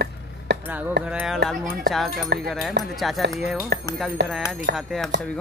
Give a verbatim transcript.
राघव घर आया, लाल मोहन चा का भी घर है, मतलब चाचा जी है वो, उनका भी घर आया, दिखाते हैं आप सभी को।